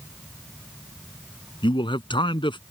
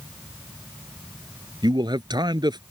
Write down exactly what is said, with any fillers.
You will have time to